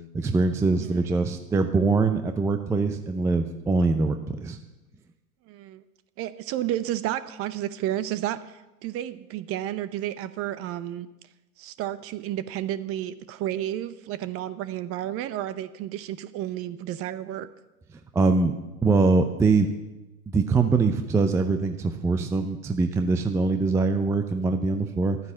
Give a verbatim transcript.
experiences. They're just, they're born at the workplace and live only in the workplace. Mm. It, so does that conscious experience, does that, do they begin or do they ever um, start to independently crave like a non-working environment, or are they conditioned to only desire work? Um, well, they, the company does everything to force them to be conditioned to only desire work and want to be on the floor.